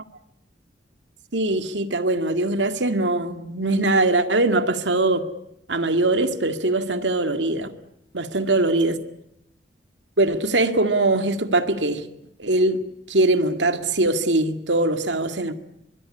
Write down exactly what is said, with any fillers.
Sí, hijita, bueno, a Dios gracias, no, no es nada grave, no ha pasado a mayores, pero estoy bastante dolorida, bastante dolorida. Bueno, tú sabes cómo es tu papi, que él quiere montar sí o sí todos los sábados en la